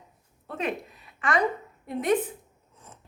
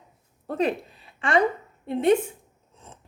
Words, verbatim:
Okay, and in this